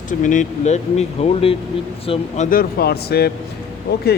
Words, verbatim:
Just a minute, let me hold it with some other faucet. Okay.